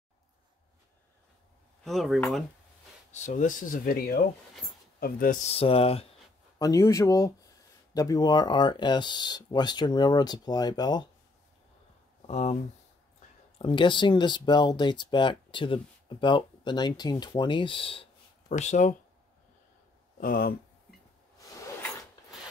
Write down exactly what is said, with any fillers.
Hello everyone. So this is a video of this uh, unusual W R R S Western Railroad Supply bell. Um, I'm guessing this bell dates back to the about the nineteen twenties or so. Um,